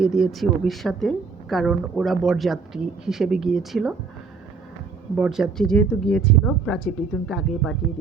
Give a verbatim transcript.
দিয়ে দিয়েছি অভির সাথে, কারণ ওরা বরযাত্রী হিসেবে গিয়েছিল। বরযাত্রী যেহেতু গিয়েছিল, প্রাচী পিতুনকে আগেই পাঠিয়ে